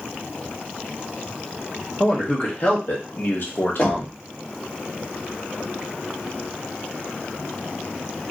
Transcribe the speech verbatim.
I wonder who could help it, mused Fore Tom.